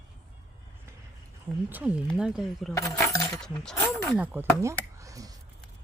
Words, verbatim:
엄청 옛날 다육이라고 하시는데 전 처음 만났거든요.